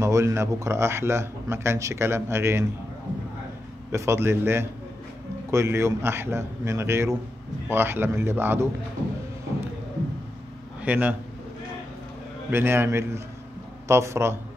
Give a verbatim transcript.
ما قلنا بكرة أحلى ما كانش كلام أغاني. بفضل الله كل يوم أحلى من غيره وأحلى من اللي بعده. هنا بنعمل طفرة